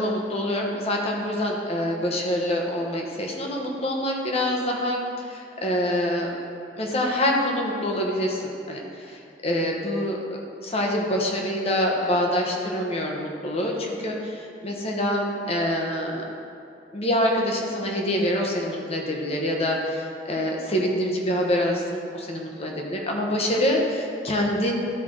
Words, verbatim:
mutlu oluyorum. Zaten bu yüzden, eee, başarılı olmayı seçtim ama mutlu olmak biraz daha, eee, mesela her konuda mutlu olabilirsin. Hani, eee, bu sadece başarıyla bağdaştıramıyorum mutluluğu. Çünkü mesela, eee, bir arkadaşın sana hediye verir, o seni mutlu edebilir ya da, eee, sevindirici bir haber alırsın, o seni mutlu edebilir ama başarı kendin